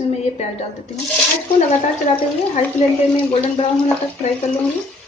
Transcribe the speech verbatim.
मैं ये प्याज डाल देती हूँ। प्याज को लगातार चलाते हुए हाई फ्लेम पे मैं गोल्डन ब्राउन होने तक फ्राई कर लूँगी।